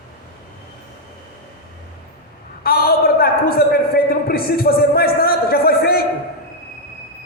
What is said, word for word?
A obra da cruz é perfeita, não precisa fazer mais nada, já foi feito.